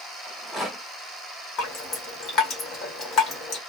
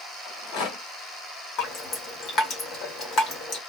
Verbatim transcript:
(no speech)